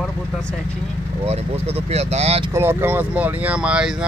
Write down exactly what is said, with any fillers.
Bora botar certinho. Bora, em busca do piedade, colocar umas molinhas a mais, né?